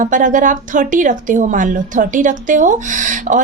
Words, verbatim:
पर अगर आप थर्टी रखते हो, मान लो थर्टी रखते हो और